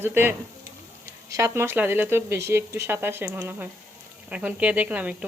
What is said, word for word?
যেতে সাত মশলা দিলে তো বেশি একটু স্বাদ আসে মনে হয়। এখন কে দেখলাম একটু